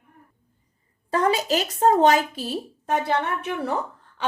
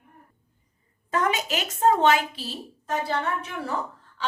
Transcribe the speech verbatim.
তাহলে এক্স আর ওয়াই কি তা জানার জন্য